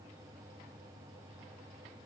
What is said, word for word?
(no speech)